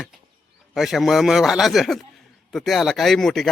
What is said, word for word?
अशा मळमळ वाला जर तर त्याला काही मोठी